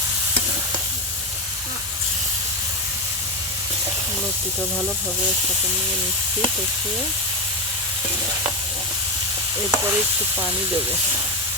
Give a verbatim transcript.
লতিটা ভালোভাবে একসাথে নিয়ে নিচ্ছি কষিয়ে। এরপরে একটু পানি দেবো।